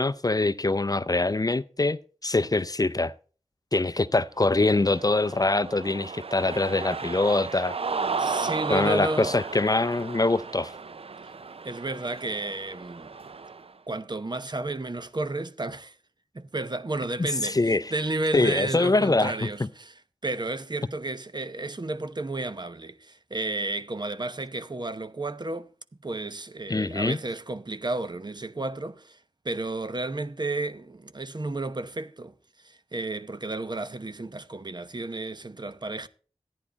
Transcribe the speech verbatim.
¿no? Fue de que uno realmente se ejercita. Tienes que estar corriendo todo el rato, tienes que estar atrás de la pelota. Sí, Fue no, una de no, las no. cosas que más me gustó. Es verdad que mm, cuanto más sabes, menos corres. También es verdad. Bueno, depende Sí, del nivel sí, de eso es los verdad. contrarios. Pero es cierto que es, eh, es un deporte muy amable. Eh, como además hay que jugarlo cuatro, pues eh, a Ujú. veces es complicado reunirse cuatro, pero realmente es un número perfecto, eh, porque da lugar a hacer distintas combinaciones entre las parejas